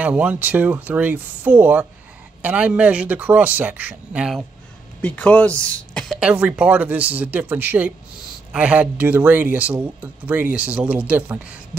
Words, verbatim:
one, two, three, four, and I measured the cross section. Now, because every part of this is a different shape, I had to do the radius. The radius is a little different.